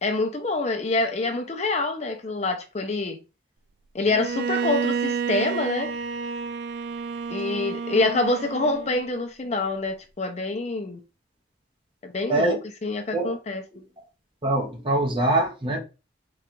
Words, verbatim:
É muito bom, e é, e é muito real, né, aquilo lá, tipo, ele, ele era super contra o sistema, né, e, e acabou se corrompendo no final, né, tipo, é bem, é bem É, louco, assim, é o que acontece. para usar, né?